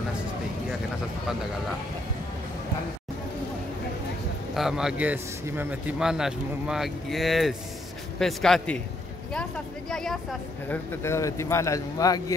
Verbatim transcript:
הסטייקייה, כנס הספנדה גלה. Ah, Magues, y me metí manas, Magues. Pescati. Ya estás, ya estás. Te metí manas, Magues.